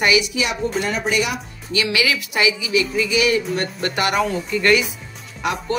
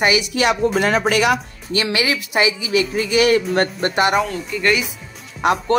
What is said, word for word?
Size की आपको बनाना पड़ेगा। ये मेरी साइज की बेकरी के बता रहा हूँ। ओके गाइस, आपको